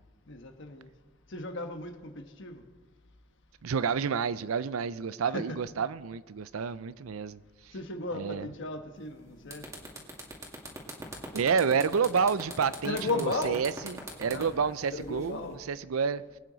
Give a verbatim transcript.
Exatamente. Você jogava muito competitivo? Jogava demais, jogava demais. Gostava e gostava muito, gostava muito mesmo. Você chegou a É, patente alta assim no, no C S? é, eu era global de Era patente no global? C S, era global no Era C S G O. No global? C S G O é.